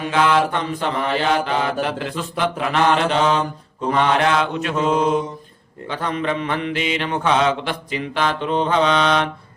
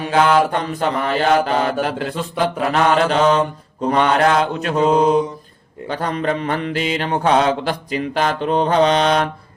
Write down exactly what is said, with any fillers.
गङ्गार्थं समायाता ददृशुस्तत्र नारद कुमारा उचुः कथं ब्रह्मन् दीनमुखा कुतश्चिन्तातुरो भवान्